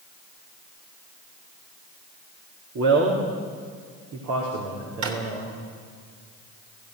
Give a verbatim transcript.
Well, he paused a moment, then went on.